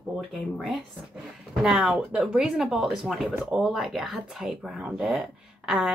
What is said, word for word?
board game Risk. Now the reason I bought this one, it was all like, it had tape around it, and